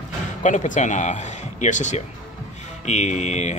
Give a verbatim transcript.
Quando a persona exercício e